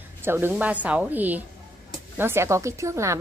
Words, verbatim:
Chậu đứng ba mươi sáu thì nó sẽ có kích thước là